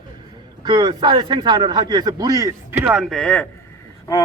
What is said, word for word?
그 쌀 생산을 하기 위해서 물이 필요한데